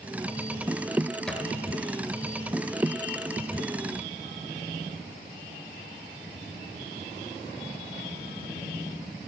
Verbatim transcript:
(no speech)